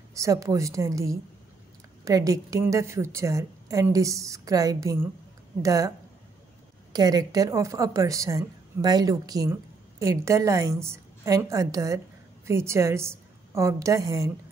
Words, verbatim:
supposedly predicting the future and describing the character of a person by looking at the lines and other features of the hand